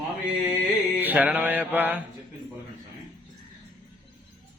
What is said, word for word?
శరణమయ్యప్ప.